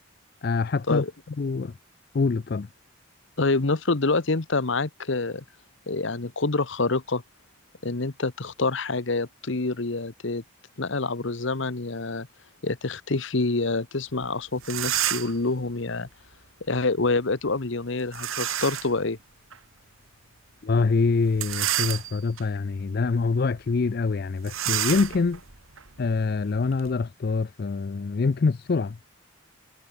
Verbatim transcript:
آه، حتى طيب. برضو- قول اتفضل. طيب نفرض دلوقتي انت معاك آه، يعني قدرة خارقة ان انت تختار حاجة، يا تطير، يا ت- تتنقل عبر الزمن، يا يا تختفي، يا تسمع أصوات الناس تقول لهم، يا يا- ويبقى تبقى مليونير، هتختار تبقى ايه؟ والله قدرة خارقة يعني ده موضوع كبير قوي يعني، بس يمكن آه لو أنا أقدر أختار فيمكن السرعة.